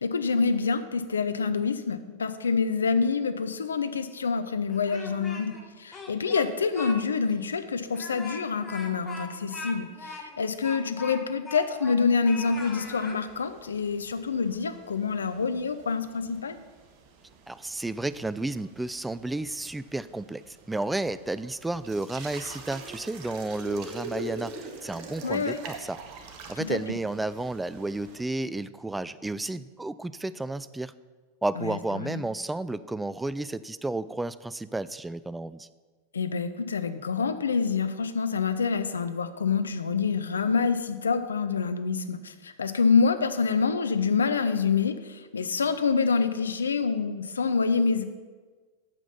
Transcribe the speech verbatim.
Bah, écoute, j'aimerais bien tester avec l'hindouisme parce que mes amis me posent souvent des questions après mes voyages en Inde. Et puis, il y a tellement de dieux et de rituels que je trouve ça dur hein, quand même à rendre accessible. Est-ce que tu pourrais peut-être me donner un exemple d'histoire marquante et surtout me dire comment la relier aux croyances principales? Alors, c'est vrai que l'hindouisme, il peut sembler super complexe. Mais en vrai, t'as l'histoire de Rama et Sita, tu sais, dans le Ramayana. C'est un bon point de départ, ça. En fait, elle met en avant la loyauté et le courage. Et aussi, beaucoup de fêtes s'en inspirent. On va pouvoir Ouais, c'est voir vrai. même ensemble comment relier cette histoire aux croyances principales, si jamais t'en as envie. Eh ben écoute, avec grand plaisir. Franchement, ça m'intéresse hein, de voir comment tu relis Rama et Sita aux croyances de l'hindouisme. Parce que moi, personnellement, j'ai du mal à résumer, mais sans tomber dans les clichés ou sans noyer mes